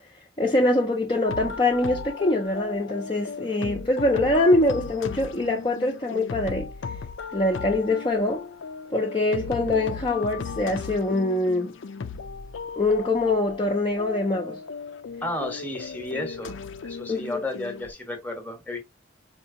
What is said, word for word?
escenas un poquito no tan para niños pequeños, ¿verdad? Entonces, eh, pues bueno, la verdad a mí me gusta mucho. Y la cuatro está muy padre, la del Cáliz de Fuego, porque es cuando en Hogwarts se hace un, un como torneo de magos. Ah, sí, sí vi eso, eso sí, ahora ya, ya sí recuerdo, he visto.